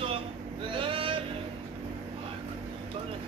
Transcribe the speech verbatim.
네.